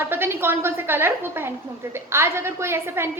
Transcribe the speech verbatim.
पता नहीं कौन कौन से कलर वो पहन घूमते थे। आज अगर कोई ऐसे पहन के